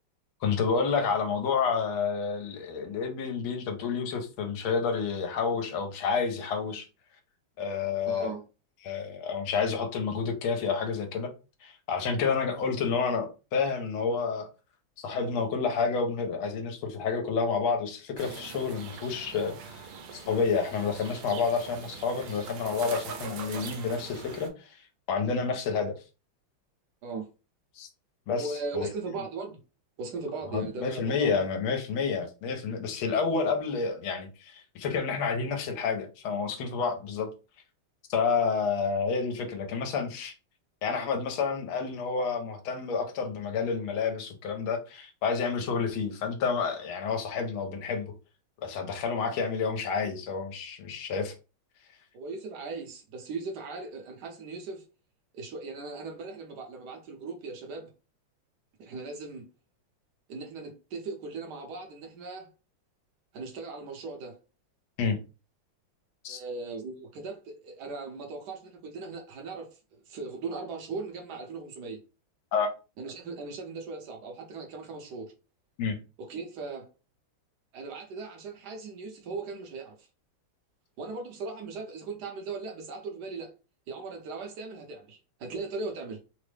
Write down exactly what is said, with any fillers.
كنت بقول لك على موضوع الاير بي ام بي. انت بتقول يوسف مش هيقدر يحوش او مش عايز يحوش، آه، اه آه، او مش عايز يحط المجهود الكافي او حاجه زي كده. عشان كده انا قلت ان هو انا فاهم ان هو صاحبنا وكل حاجه وعايزين ندخل في الحاجه كلها مع بعض، بس الفكره في الشغل ما فيهوش صحوبيه. احنا ما دخلناش مع بعض عشان احنا اصحاب، احنا دخلنا مع بعض عشان احنا مؤمنين بنفس الفكره وعندنا نفس الهدف. اه بس وواثقين في بعض برضه، واثقين في بعض يعني ده ده ده مية في المية. مية في المية مية في المية. بس في الاول قبل يعني الفكره ان احنا عايزين نفس الحاجه فواثقين في بعض بالظبط. فهي دي الفكره. لكن مثلا يعني احمد مثلا قال ان هو مهتم اكتر بمجال الملابس والكلام ده وعايز يعمل شغل فيه. فانت يعني هو صاحبنا وبنحبه، بس هتدخله معاك يعمل ايه؟ هو مش عايز، هو مش مش شايفها. هو يوسف عايز، بس يوسف عارف. انا حاسس ان يوسف شويه يعني. انا انا امبارح لما بع- لما بعت في الجروب يا شباب، احنا لازم ان احنا نتفق كلنا مع بعض ان احنا هنشتغل على المشروع ده. مم. آه، وكتبت. انا ما اتوقعش ان احنا كلنا هن- هنعرف في غضون اربع شهور نجمع ألفين وخمسمية. اه. انا شايف انا شايف ان ده شويه صعب، او حتى كمان كمان خمس شهور. مم. اوكي، فانا بعت ده عشان حاسس ان يوسف هو كان مش هيعرف. وانا برضو بصراحه مش عارف اذا كنت هعمل ده ولا لا، بس قعدت أقول في بالي لا يا عمر، انت لو عايز تعمل هتعمل، هتلاقي طريقه وتعملها.